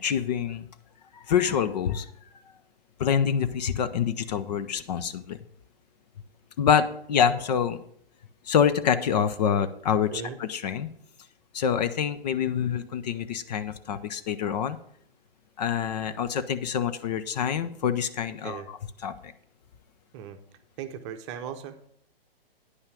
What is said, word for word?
achieving virtual goals, blending the physical and digital world responsibly. But yeah, so sorry to cut you off, but our time Mhm. constraint. So I think maybe we will continue this kind of topics later on. Uh, also, thank you so much for your time for this kind of Yeah. topic. Mhm. Thank you for your time also.